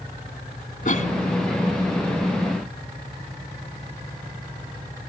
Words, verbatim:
(no speech)